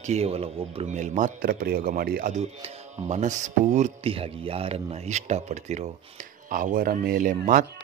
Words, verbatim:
ಕೇವಲ ಒಬ್ಬರ ಮೇಲೆ ಮಾತ್ರ ಪ್ರಯೋಗ ಮಾಡಿ, ಅದು ಮನಸ್ಫೂರ್ತಿಯಾಗಿ ಯಾರನ್ನು ಇಷ್ಟಪಡ್ತೀರೋ ಅವರ ಮೇಲೆ ಮಾತ್ರ